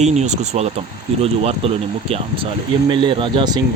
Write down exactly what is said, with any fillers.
ఈ న్యూస్కు స్వాగతం. ఈరోజు వార్తలోని ముఖ్య అంశాలు. ఎమ్మెల్యే రాజాసింగ్